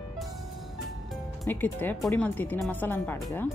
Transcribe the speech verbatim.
ನೆಕ್ಕಿತ್ತೆ podi ಮಲ್ತಿತ್ತಿನ ಮಸಾಲಾನ ಪಾಡ್ಗ